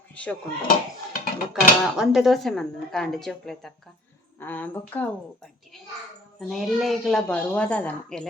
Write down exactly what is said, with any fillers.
షోకుంటు బొక్క ಒಂತೆ ದೋಸೆ ಮಂದು ಕಾಂಡೆ ಚೋಕ್ಲೇಟ್ ಅಕ್ಕ ಬೊಕ್ಕ ಅವು ಬಡ್ಡೆ ನಾನು ಎಲ್ಲೇ ಬರುವುದಾದ ಎಲ್ಲ